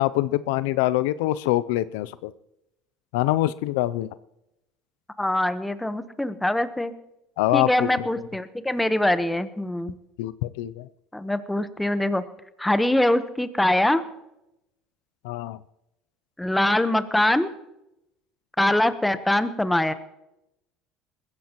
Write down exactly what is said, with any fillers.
आप उन पे पानी डालोगे तो वो सोख लेते हैं उसको। था ना मुश्किल काफी। हाँ ये तो मुश्किल था वैसे। अब ठीक आप है अब मैं पूछो। पूछती हूँ, ठीक है मेरी बारी है। हम्म। ठीक है ठीक है। अब मैं पूछती हूँ, देखो। हरी है उसकी काया, हाँ। लाल मकान, काला शैतान समाया।